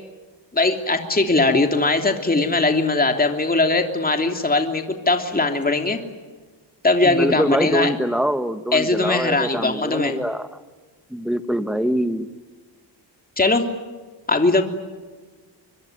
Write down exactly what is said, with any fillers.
भाई अच्छे खिलाड़ी हो, तुम्हारे साथ खेलने में अलग ही मजा आता है। अब मेरे को लग रहा है तुम्हारे लिए सवाल मेरे को टफ लाने पड़ेंगे, तब जाके बिल्कुल काम भाई, बनेगा। ड्रोन चलाओ, ड्रोन ऐसे तो मैं चलाओ, हरा ऐसे नहीं काम पाऊंगा नहीं तुम्हें। बनेगा। बिल्कुल भाई। चलो, अभी तक